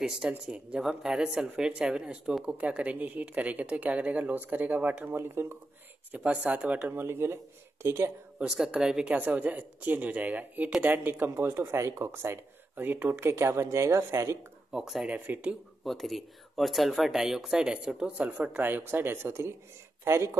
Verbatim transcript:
Crystal chain. जब हम ferrous sulphate seven H two O को क्या करेंगे, हीट करेंगे, तो क्या करेगा, लॉस करेगा वाटर मॉलिक्यूल को। इसके पास सात वाटर मॉलिक्यूल है, ठीक है, और उसका कलर भी कैसा हो जाए, चेंज हो जाएगा। It then decompose to ferric oxide, और ये टूट के क्या बन जाएगा, ferric oxide F E two O three, और sulphur dioxide S O two, sulphur trioxide S O three. Ferric